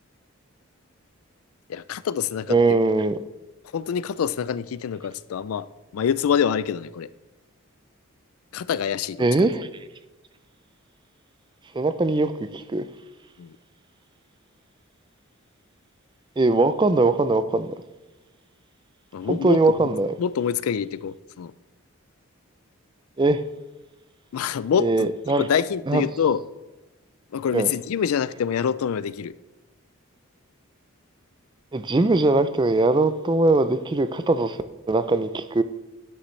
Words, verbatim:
いや、肩と背中って、本当に肩と背中に効いてるのか、ちょっとあんま、眉唾ではあるけどね、これ。肩が怪しい。え背中によく効く。え、わかんないわかんないわかんない。本当にわかんない。もっと思いつく限り言っていこう。そのえまあ、もっと、えー、大ヒント言うと、まあ、これ別にジムじゃなくてもやろうと思えばできる。ジムじゃなくてもやろうと思えばできる、肩と背中に効く。